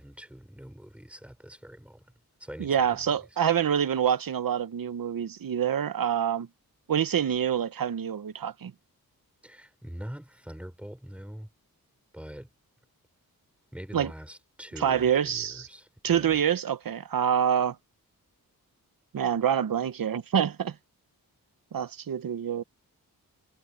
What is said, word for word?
into new movies at this very moment. So I need yeah, so movies. I haven't really been watching a lot of new movies either. Um, when you say new, like how new are we talking? Not Thunderbolt new, but maybe like the last two five years? years. Two, three years? Okay. Uh, man, I'm drawing a blank here. Last two, three years.